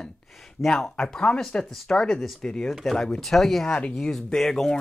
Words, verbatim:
Now, I promised at the start of this video that I would tell you how to use Big Orange.